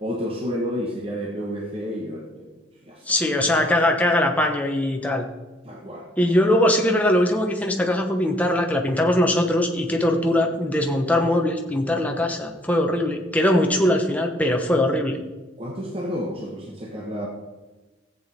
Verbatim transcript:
Otro suelo y sería de P V C y yo... Sí, o sea, que haga, que haga el apaño y tal. Tal cual. Y yo luego sí que es verdad, lo último que hice en esta casa fue pintarla, que la pintamos nosotros, y qué tortura, desmontar muebles, pintar la casa, fue horrible. Quedó muy chula al final, pero fue horrible. ¿Cuánto os tardó vosotros en sacarla